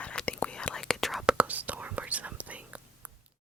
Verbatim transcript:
I think we had like a tropical storm or something.